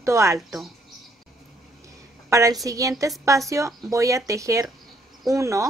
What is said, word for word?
punto alto. Para el siguiente espacio voy a tejer uno,